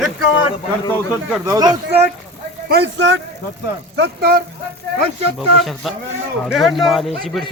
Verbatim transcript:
एकावन्न कर चौसष्ट कर चौसष्ट पैसष्ट सत्तर सत्तर पंच्याहत्तर ब्याण्णव